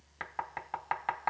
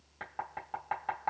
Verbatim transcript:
(no speech)